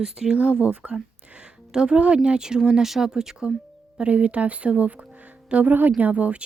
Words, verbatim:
Зустріла вовка. «Доброго дня, червона шапочко», – привітався вовк. «Доброго дня, вовче.